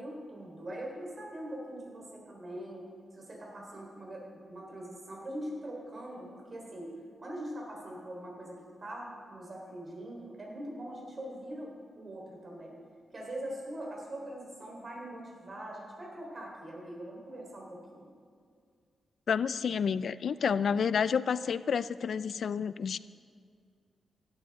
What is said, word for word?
tudo. Aí eu queria saber um pouquinho de você também, se você está passando por uma, uma transição, para a gente ir trocando, porque assim, quando a gente está passando por alguma coisa que está nos afligindo, é muito bom a gente ouvir o outro também. Porque às vezes a sua, a sua transição vai me motivar, a gente vai trocar aqui, amiga, vamos conversar um pouquinho. Vamos sim, amiga. Então, na verdade, eu passei por essa transição de